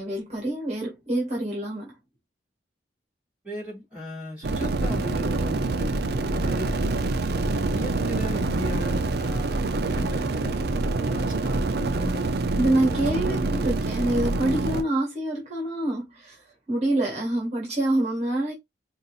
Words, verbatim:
வேள்பாரி வேறு வேள்பாரி இல்லாம. வேறு அ சுஜாதா அவங்க ஒரு இயந்திர வித்யா இத நான் கேள்விப்பட்டுருக்கேன். எனக்கு இத படிக்கணும்னு ஆசையும் இருக்கு. ஆனா முடியல. அஹ படிச்சே ஆகணும்னால